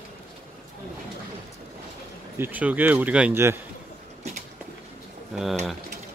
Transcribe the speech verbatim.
이쪽에 우리가 이제 에,